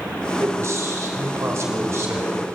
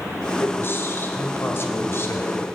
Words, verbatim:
It was impossible to say.